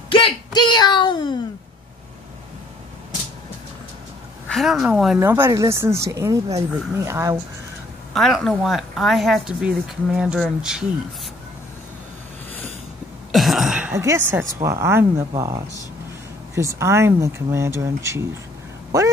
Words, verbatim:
Get down! I don't know why nobody listens to anybody but me. I, I don't know why I have to be the commander-in-chief. I guess that's why I'm the boss. Because I'm the commander-in-chief.